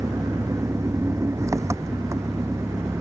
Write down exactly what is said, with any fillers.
(no speech)